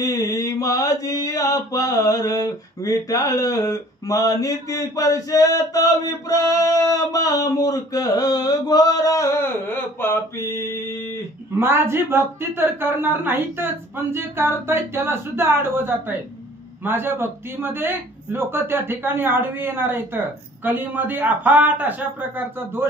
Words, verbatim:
माझी अपार विटाळ मानिती परशेत विप्रमा मूर्ख घोर पापी। माझी भक्ती तर करणार नाहीतच, पण जे करतायत त्याला सुद्धा आडवं जात आहेत। माझ्या भक्तीमध्ये लोक त्या ठिकाणी आडवी येणार आहेत। कलीमध्ये अफाट अशा प्रकारचा दोष